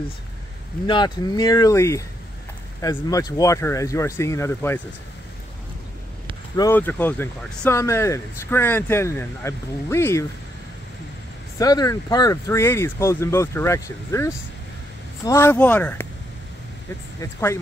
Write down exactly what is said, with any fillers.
is not nearly as much water as you are seeing in other places. Roads are closed in Clarks Summit and in Scranton, and I believe southern part of three eighty is closed in both directions. There's it's a lot of water. It's it's quite